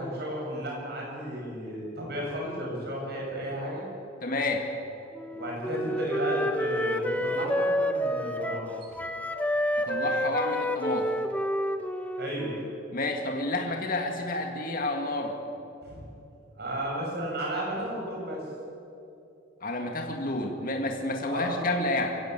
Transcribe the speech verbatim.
المشروع لا عادي طبيعي خالص زي المشروع اي في اي حاجه. تمام. وبعد كده تبدا بقى تطلعها واعمل الطماطم. ايوه ماشي. طب اللحمه كده اسيبها قد ايه على النار؟ آه مثلا على ما تاخد لون بس. على ما تاخد لون، ما اسويهاش كامله يعني.